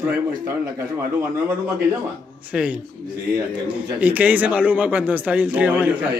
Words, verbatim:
No hemos estado en la casa de Maluma, ¿no es Maluma que llama? Sí. Sí, aquel muchacho. ¿Y qué dice Maluma cuando está ahí el trío? No,